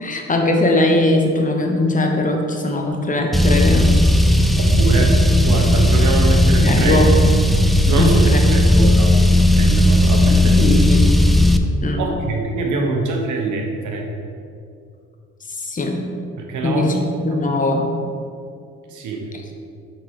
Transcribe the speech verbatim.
Anche se lei sappiamo che non c'è, però ci sono altre lettere, vero? Oppure, guarda, proviamo a mettere R, non su R sola, M, ma va bene. sì, sì. Ok, Mm. quindi abbiamo già tre lettere, Sì, perché la quindi O, ci sono sì.